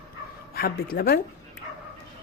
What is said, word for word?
وحبة لبن